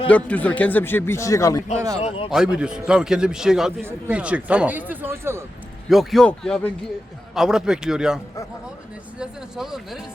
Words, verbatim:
dört yüz lira kendinize bir şey bir içecek alın. Ayıp ediyorsun. Tamam kendinize bir şey al, bir içecek tamam. Ne istiyorsun onu çalın. Yok yok ya ben avrat bekliyor ya. Tamam abi ne istiyorsan çalın. Neresi?